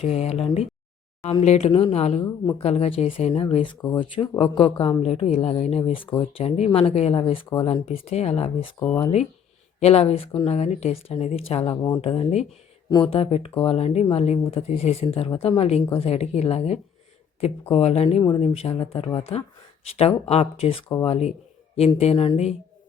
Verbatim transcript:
చేయాలండి. ఆమ్లెట్ను నాలుగు ముక్కలుగా చేసైనా వేసుకోవచ్చు. ఒక్కొక్క ఆమ్లెట్ ఇలాగైనా వేసుకోవచ్చు అండి. మనకు ఎలా వేసుకోవాలనిపిస్తే అలా వేసుకోవాలి. ఎలా వేసుకున్నా కానీ టేస్ట్ అనేది చాలా బాగుంటుందండి. మూత పెట్టుకోవాలండి. మళ్ళీ మూత తీసేసిన తర్వాత మళ్ళీ ఇంకో సైడ్కి ఇలాగే తిప్పుకోవాలండి. మూడు నిమిషాల తర్వాత స్టవ్ ఆఫ్ చేసుకోవాలి. ఇంతేనండి.